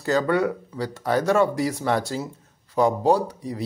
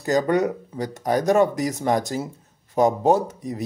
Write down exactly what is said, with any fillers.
cable with either of these matching for both V